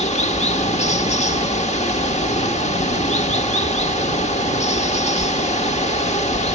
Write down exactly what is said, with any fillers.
(no speech)